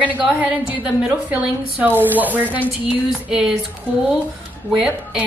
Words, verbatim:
We're gonna go ahead and do the middle filling. So what we're going to use is Cool Whip and